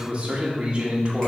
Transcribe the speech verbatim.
to a certain region in Torah.